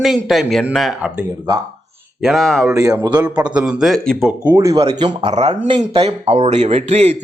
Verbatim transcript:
Running time என்ன அப்படிங்கிறது தான். ஏன்னா அவருடைய முதல் படத்திலிருந்து இப்போ கூலி வரைக்கும் ரன்னிங் டைம் அவருடைய வெற்றியை